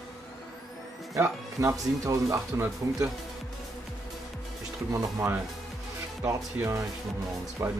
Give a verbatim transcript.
Ja, knapp siebentausendachthundert Punkte. Ich drücke mal nochmal Start hier. Ich mache noch einen zweiten